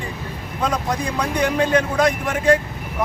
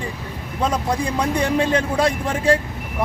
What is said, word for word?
ఇవాళ పది మంది ఎమ్మెల్యేలు కూడా ఇదివరకే